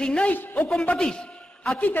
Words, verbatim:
¿Signáis o combatís? Aquí te